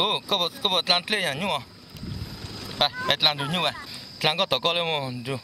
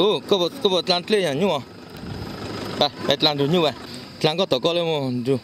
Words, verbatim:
ô có vật có vật lan lên nhá nhung à, đây, đây lan được nhung à, lan có tổ co lên mà.